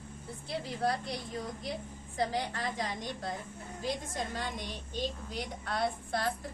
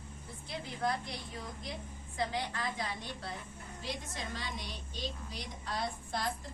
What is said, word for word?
उसके विवाह के योग्य समय आ जाने पर वेद शर्मा ने एक वेद शास्त्र